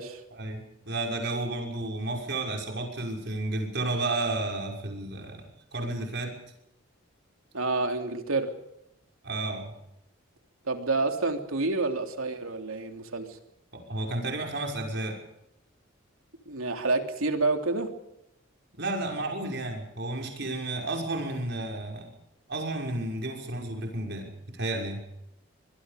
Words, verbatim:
لا، ده جو برضه مافيا العصابات ال- في انجلترا بقى في ال- القرن اللي فات. اه انجلترا. اه. طب ده اصلا طويل ولا قصير ولا ايه المسلسل؟ هو كان تقريبا خمس اجزاء. يعني حلقات كتير بقى وكده؟ لا لا، معقول يعني، هو مش كي... اصغر من آه، اصغر من جيم اوف ثرونز وبريكنج باد بيتهيألي.